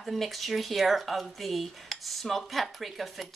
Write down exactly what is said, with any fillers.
The mixture here of the smoked paprika for